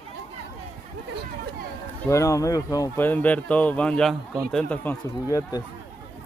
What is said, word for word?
Bueno amigos, como pueden ver, todos van ya contentos con sus juguetes.